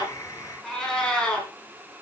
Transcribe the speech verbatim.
(no speech)